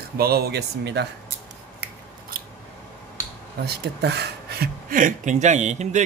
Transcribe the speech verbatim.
먹어보겠습니다. 맛있겠다. 굉장히 힘들게